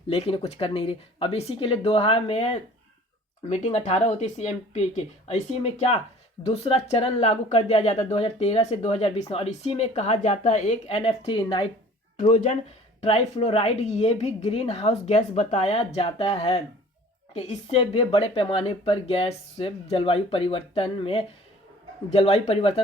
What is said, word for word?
लेकिन कुछ कर नहीं रही। अब इसी के लिए दोहा में मीटिंग अठारह होती है सी एम पी की, इसी में क्या दूसरा चरण लागू कर दिया जाता है दो हज़ार तेरह से दो हज़ार बीस में, और इसी में कहा जाता है एक N F three nitrogen trifluoride ये भी ग्रीन हाउस गैस बताया जाता है कि इससे भी बड़े पैमाने पर गैस जलवायु परिवर्तन में जलवायु परिवर्तन